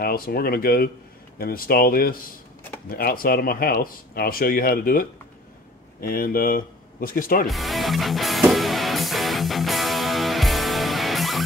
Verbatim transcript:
house, and we're going to go and install this on the outside of my house. I'll show you how to do it, and uh, let's get started.